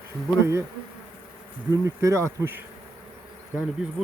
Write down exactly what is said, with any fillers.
Şimdi burayı günlükleri atmış. Yani biz bu